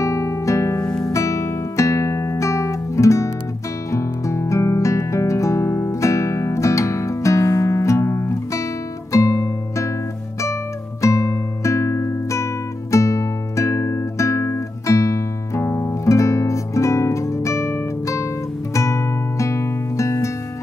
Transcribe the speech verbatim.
(no speech)